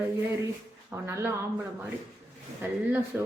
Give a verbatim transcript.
ஏறி அவன் நல்ல ஆம்பளை மாதிரி எல்லாம்